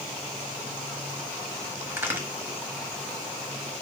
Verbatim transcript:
(no speech)